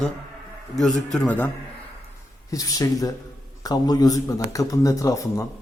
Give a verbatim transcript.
gözüktürmeden, hiçbir şekilde kablo gözükmeden kapının etrafından